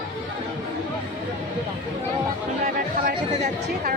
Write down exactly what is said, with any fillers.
আমরা এবার খাবার খেতে যাচ্ছি।